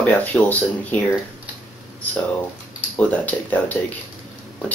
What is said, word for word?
probably have fuel sitting here. So what would that take? That would take